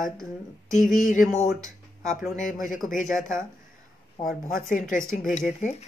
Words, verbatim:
TV remote आप लोगों ने मुझे को भेजा था और बहुत से इंटरेस्टिंग भेजे थे।